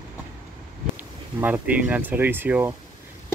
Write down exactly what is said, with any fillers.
Martín al servicio.